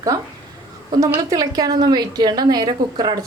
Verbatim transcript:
അപ്പോൾ നമ്മൾ തിളയ്ക്കാനൊന്നും വെയിറ്റ് ചെയ്യേണ്ട, നേരെ കുക്കർ അടച്ച്